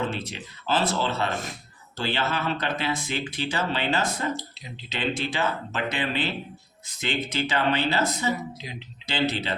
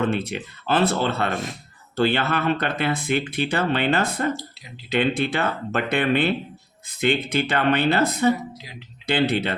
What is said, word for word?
और नीचे अंश और हर में, तो यहाँ हम करते हैं sec theta minus tan theta बटे में sec theta minus tan theta.